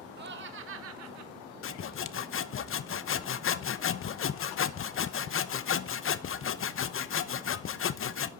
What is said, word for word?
(no speech)